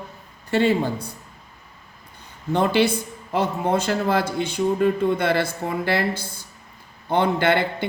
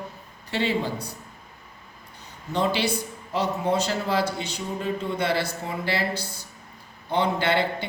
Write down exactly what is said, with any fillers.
three months. Notice of motion was issued to the respondents on directing